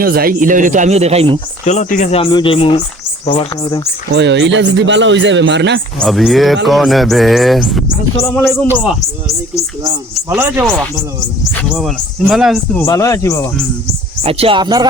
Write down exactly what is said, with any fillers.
যাই ইলা হইলে তো আমিও দেখাইমু। চলো ঠিক আছে, আমিও যাইমু বাবার সাথে। ওই ওই ইলা যদি ভালো হই যাবে মার না। अब ये कौन है बे? আসসালামু আলাইকুম বাবা। ওয়ালাইকুম সালাম। ভালো আছো বাবা? ভালো ভালো বাবা। ভালো তুমি ভালো আছো? ভালো আছি বাবা। আচ্ছা আপনার